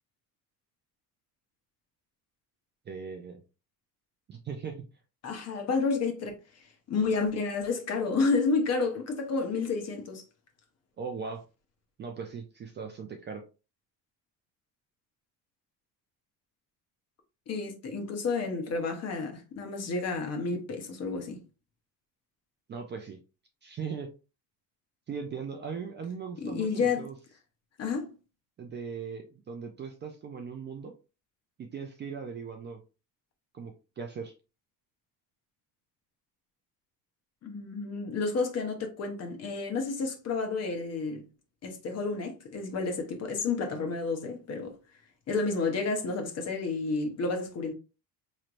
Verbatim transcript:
Eh, Ajá, Baldur's Gate tres, muy amplia, es caro, es muy caro, creo que está como en mil seiscientos. oh, wow. No, pues sí, sí está bastante caro. Este, incluso en rebaja nada más llega a mil pesos o algo así. No, pues sí. Sí, entiendo. A mí, a mí me gustan Y, y mucho los ya, juegos ajá, de donde tú estás como en un mundo y tienes que ir averiguando como qué hacer. mm, los juegos que no te cuentan. Eh, no sé si has probado el este, Hollow Knight, es igual de ese tipo. Es un plataforma de dos D, pero es lo mismo. Llegas, no sabes qué hacer y lo vas descubriendo.